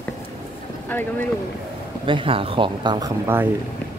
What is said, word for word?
อะไรก็ไม่รู้ไปหาของตามคำใบ้